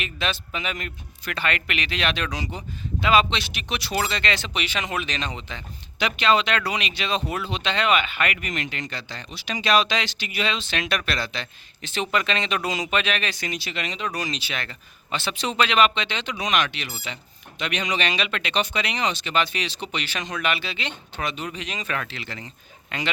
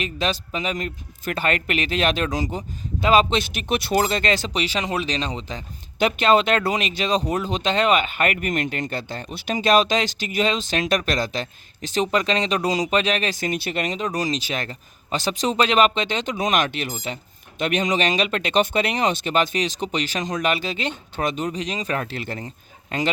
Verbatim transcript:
एक दस पंद्रह फीट हाइट पे लेते जाते हो ड्रोन को, तब आपको स्टिक को छोड़ करके ऐसे पोजीशन होल्ड देना होता है। तब क्या होता है, ड्रोन एक जगह होल्ड होता है और हाइट भी मेंटेन करता है। उस टाइम क्या होता है, स्टिक जो है वो सेंटर पे रहता है। इससे ऊपर करेंगे तो ड्रोन ऊपर जाएगा, इससे नीचे करेंगे तो ड्रोन नीचे आएगा। और सबसे ऊपर जब आप करते हो तो ड्रोन आर टी एल होता है। तो अभी हम लोग एंगल पर टेक ऑफ करेंगे और उसके बाद फिर इसको पोजीशन होल्ड डाल करके थोड़ा दूर भेजेंगे, फिर आर टी एल करेंगे। एंगल